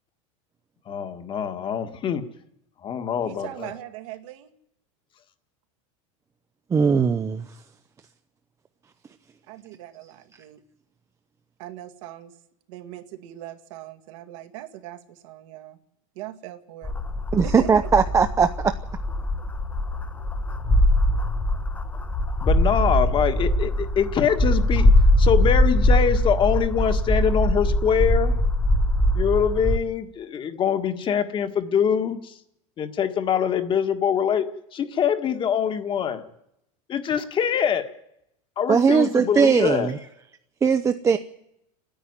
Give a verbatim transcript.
Oh no, I don't, I don't know You about talking about that. Heather Headley? Mm. I do that a lot, dude. I know songs, they're meant to be love songs, and I'm like, that's a gospel song, y'all. Y'all fell for it. But nah, like it, it, it can't just be. So Mary Jane's the only one standing on her square. You know what I mean? Going to be champion for dudes and take them out of their miserable relation. She can't be the only one. It just can't. I But here's refuse to the believe thing. that. Here's the thing.